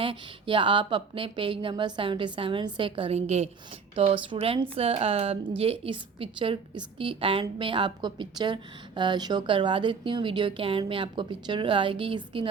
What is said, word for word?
हैं या आप अपने पेज नंबर सेवेंटी सेवन से करेंगे। तो स्टूडेंट्स ये इस पिक्चर इसकी एंड में आपको पिक्चर शो करवा देती हूँ। वीडियो के एंड में आपको पिक्चर आएगी इसकी।